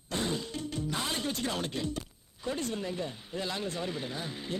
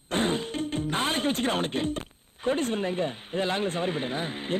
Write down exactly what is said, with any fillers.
நாளைக்கு வச்சுக்கிறேன் அவனுக்கு. கோடீஸ்வரன் எங்க? இதை லாங்ல சவாரி போட்டேனா?